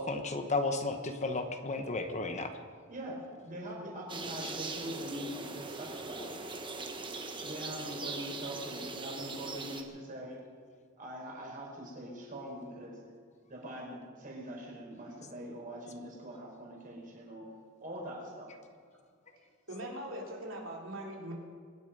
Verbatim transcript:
control that was not developed when they were growing up. Yeah, they have the appetite for children of the sacrifice. Where when you tell them everybody needs to say, I, I have to stay strong because the Bible says I shouldn't masturbate or I shouldn't just go and have fornication or all that stuff. Remember, we're talking about married